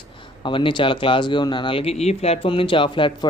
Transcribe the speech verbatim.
అవన్నీ చాలా క్లాస్గా ఉన్నాయి. అలాగే ఈ ప్లాట్ఫామ్ నుంచి ఆ ప్లాట్ఫామ్